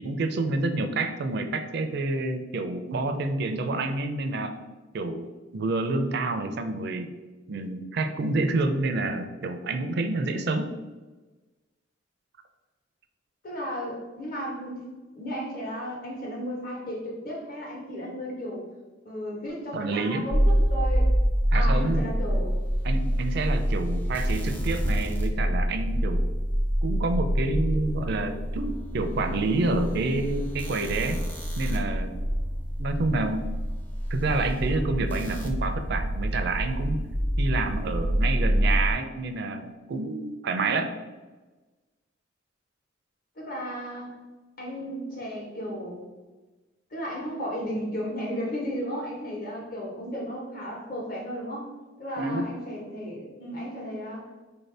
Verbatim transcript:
cũng tiếp xúc với rất nhiều khách, xong rồi khách sẽ thuê, kiểu, bo thêm tiền cho bọn anh ấy, nên là, kiểu, vừa lương cao này, xong rồi, ừm, khách cũng dễ thương nên là, kiểu, anh cũng thấy là dễ sống. Tức là nhưng mà như anh sẽ là anh sẽ là người pha chế trực tiếp hay là anh chỉ là người kiểu ừ, viết cho Quản tất cả lý các á. công thức rồi À, à anh sẽ là không, kiểu anh anh sẽ là, kiểu, pha chế trực tiếp này, với cả là anh, kiểu, cũng có một cái, gọi là, chút, kiểu, quản lý ở cái cái quầy đấy ấy. Nên là nói chung là thực ra là anh thấy là công việc của anh là không quá vất vả, với cả là anh cũng đi làm ở ngay gần nhà ấy, nên là cũng thoải mái lắm. tức là anh sẽ kiểu tức là anh không có ý định kiểu nhảy việc hay gì đúng không, anh thấy là kiểu công việc nó khá là perfect rồi đúng không, tức là Ừm. anh sẽ thấy ừ, anh sẽ thấy là